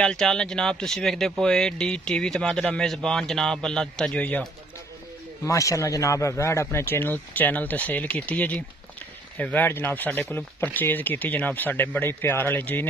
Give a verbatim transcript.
हाल चाल ने जनाब, तुसीं वेखदे पोए डी टीवी ते मैं तुहाडा मेज़बान जनाब अल्लाह दित्ता जोइया। माशाअल्लाह जनाब वैड अपने चैनल चैनल ते सेल कीती है जी। वैड जनाब साडे कोल परचेज कीती जनाब साडे बड़े प्यार वाले जी ने।